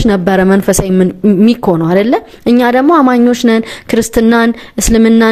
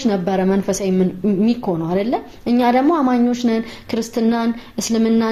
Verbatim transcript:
ነበረ መንፈሳዊ ሚኮ ነው አይደለ? እኛ ደግሞ አማኞች ነን ክርስትናን እስልምና